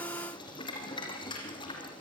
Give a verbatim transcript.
(no speech)